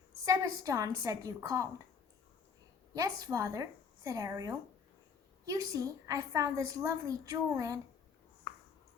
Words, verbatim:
Sebastian said you called." "Yes, Father," said Ariel. "You see, I found this lovely jewel and—"